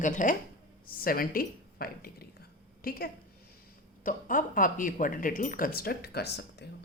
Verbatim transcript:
Angle है seventy five degree का। ठीक है, तो अब आप ये क्वाड्रिलेटरल कंस्ट्रक्ट कर सकते हो।